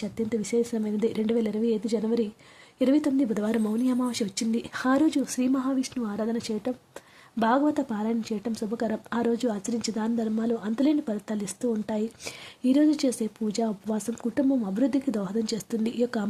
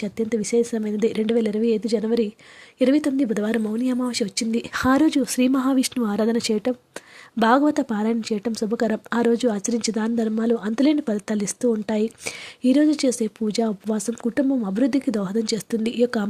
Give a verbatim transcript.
అత్యంత విశేషమైనది. రెండు వేల ఇరవై ఐదు జనవరి ఇరవై తొమ్మిది బుధవారం మౌని అమావాస్య వచ్చింది. ఆ రోజు శ్రీ మహావిష్ణువు ఆరాధన చేయటం, భాగవత పారాయణ చేయటం శుభకరం. ఆ రోజు ఆచరించే దాన ధర్మాలు అంతులేని ఫలితాలు ఇస్తూ ఉంటాయి. ఈరోజు చేసే పూజ, ఉపవాసం కుటుంబం అభివృద్ధికి దోహదం చేస్తుంది. ఈ యొక్క